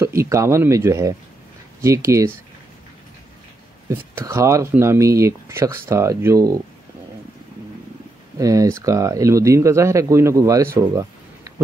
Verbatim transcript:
तो इक्यावन में जो है ये केस इफ्तिखार नामी एक शख्स था जो इसका इल्मुद्दीन का ज़ाहिर है कोई ना कोई वारिस होगा,